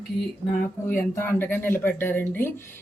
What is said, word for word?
నాకు ఎంతో అండగా నిలబడ్డారండి.